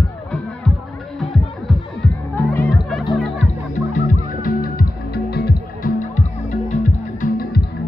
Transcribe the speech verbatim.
(no speech)